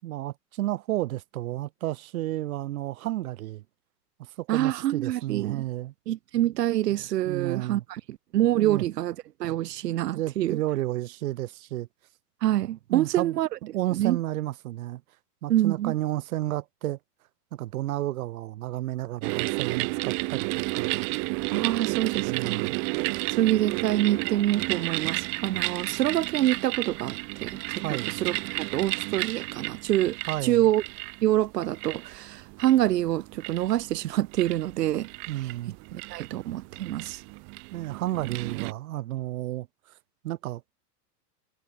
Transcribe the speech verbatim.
まあ、あっちの方ですと、私はあの、ハンガリー、あそこもああ、ハン好きですガリー。ね。行ってみたいです。ハンねガリー。もうえ、ね料理が絶対美味しいなっジェッていう。ト料理美味しいですし、はい。温うん、た、泉もあるんですよね。温泉もありますね。街中うん。に温泉があって、なんかドナウ川を眺めながら温泉に浸かったりとか、ああ、そうですか。うん、次絶対に行ってみようと思います。あの、スロバキアに行ったことがあって、チェはい、コとスロバキアとオーストリアかな。中、はい、中央ヨーロッパだと、ハンガリーをちょっと逃してしまっているので、うん。行ってみたいと思っています。ね、ハンガリーは、あのーなんか、